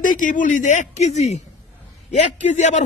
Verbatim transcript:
দেখি বলি যে এক কেজি এক কেজি আবার